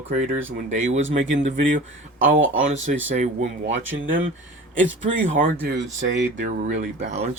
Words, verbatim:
creators when they was making the video, I will honestly say when watching them, it's pretty hard to say they're really balanced.